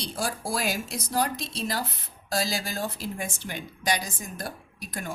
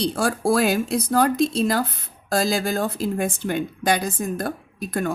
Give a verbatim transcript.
or O M is not the enough uh, level of investment that is in the economy.